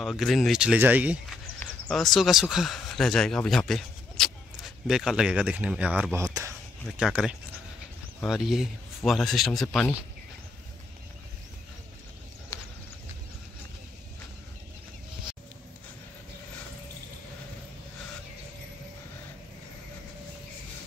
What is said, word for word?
Greenery चली जाएगी और सूखा सूखा रह जाएगा। अब यहाँ पे बेकार लगेगा देखने में यार बहुत, क्या करें। और ये फुहारा सिस्टम से पानी